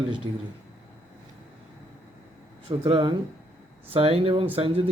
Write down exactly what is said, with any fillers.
চল্লিশ ডিগ্রি। সুতরাং সাইন এবং সাইন যদি